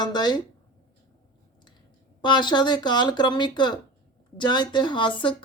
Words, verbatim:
ਜਾਂਦਾ ਹੈ। ਭਾਸ਼ਾ ਦੇ ਕਾਲ ਕ੍ਰਮਿਕ ਜਾਂ ਇਤਿਹਾਸਕ